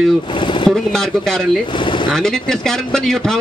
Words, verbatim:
सुरुङ मार्गको कारणले हामीले त्यसकारण पनि यो ठाउँ